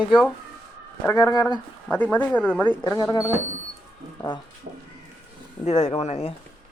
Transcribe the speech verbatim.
ഇറങ്ങിക്കോ, ഇറങ്ങ ഇറങ്ങ ഇറങ്ങ മതി മതി കയറുത് മതി, ഇറങ്ങ ഇറങ്ങ ഇറങ്ങ. ആ എന്തിടാ ചെക്കൻ മോനെ നീ?